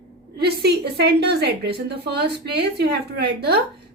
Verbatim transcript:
receive sender's address. In the first place, you have to write the